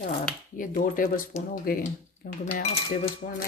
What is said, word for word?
चार, ये दो टेबल स्पून हो गए हैं क्योंकि मैं हाफ टेबल स्पून में